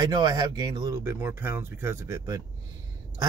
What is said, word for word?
I know I have gained a little bit more pounds because of it, but